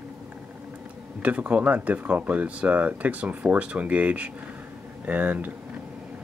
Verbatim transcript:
difficult, not difficult, but it's uh, it takes some force to engage, and